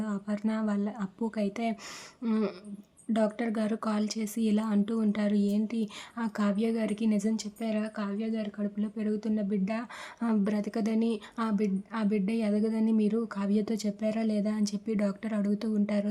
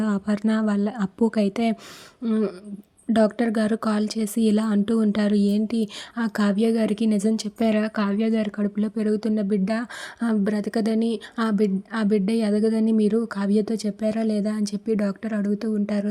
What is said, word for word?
అపర్ణ వాళ్ళ అప్పుకైతే డాక్టర్ గారు కాల్ చేసి ఇలా అంటూ ఉంటారు, ఏంటి ఆ కావ్య గారికి నిజం చెప్పారా? కావ్య గారి కడుపులో పెరుగుతున్న బిడ్డ బ్రతకదని, ఆ బిడ్ ఆ బిడ్డ ఎదగదని మీరు కావ్యతో చెప్పారా లేదా అని చెప్పి డాక్టర్ అడుగుతూ ఉంటారు.